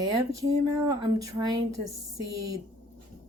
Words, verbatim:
may have came out. I'm trying to see